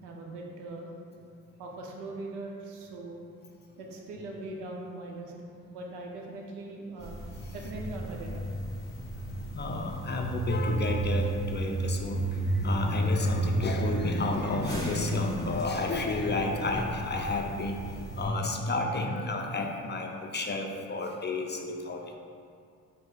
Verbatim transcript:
I'm a bit uh, of a slow reader, so it's still a way down my list. But I definitely, uh, definitely on the radar. Uh, I'm hoping to get uh, into it soon. Uh, I need something to pull me out of this slump. Uh, I feel like I, I have been uh, starting uh, at my bookshelf for days without it.